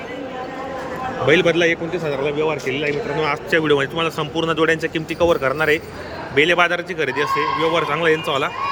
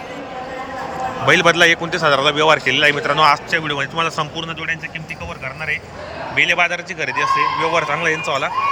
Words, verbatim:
बैल बदला एकोणतीस हजाराला व्यवहार केलेला आहे मित्रांनो. आजच्या व्हिडिओमध्ये तुम्हाला संपूर्ण जोड्यांच्या किमती कव्हर करणार आहे. बेले बाजाराची खरेदी असते, व्यवहार चांगला यांचा वाला.